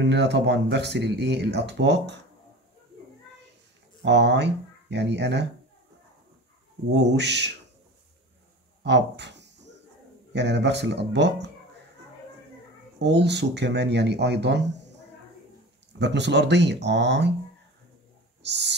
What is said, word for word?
ان انا طبعا بغسل الايه الاطباق. I يعني انا. wash up يعني انا بغسل الاطباق. also كمان يعني ايضا. بكنس الارضية. I